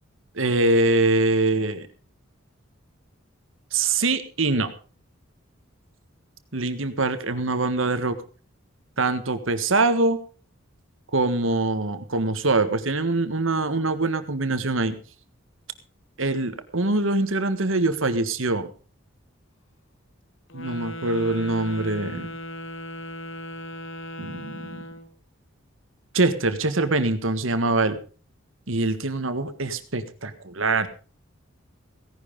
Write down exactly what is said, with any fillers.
Eh, sí y no. Linkin Park es una banda de rock tanto pesado como, como suave, pues tienen un- una, una buena combinación ahí. El, uno de los integrantes de ellos falleció, no me acuerdo el nombre. Mm, Chester, Chester Bennington se llamaba él. Y él tiene una voz espectacular.